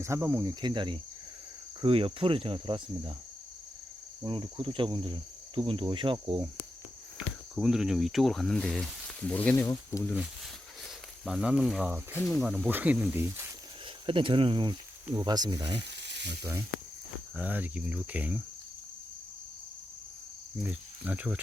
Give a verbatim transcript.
삼방목련 캔다리 그 옆으로 제가 돌았습니다. 오늘 우리 구독자분들 두 분도 오셔갖고 그분들은 좀 이쪽으로 갔는데 모르겠네요. 그분들은 만났는가 폈는가는 모르겠는데 하여튼 저는 오늘 이거 봤습니다. 아주 기분 좋게. 근데 난초가